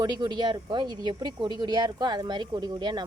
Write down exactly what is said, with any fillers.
கொடி கொடியாக இருக்கும். இது எப்படி கொடி கொடியாக இருக்கோ அது மாதிரி கொடி கொடியாக நம்ம